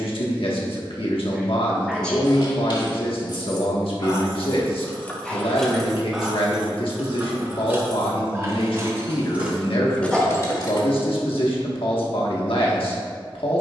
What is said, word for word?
Interested essence appears on body, only implies existence so long as being exists. The latter indicates rather the disposition of Paul's body in the nature of Peter, and therefore, while this disposition of Paul's body lasts,